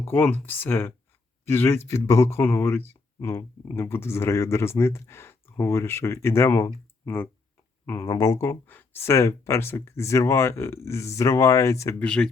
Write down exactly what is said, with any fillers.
балкон, все, біжить під балкон, говорить, ну, не буду зараз його дразнити, говорю, що йдемо на, ну, на балкон, все, персик зірва, зривається, біжить